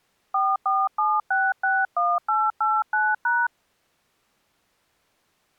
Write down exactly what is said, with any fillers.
(no speech)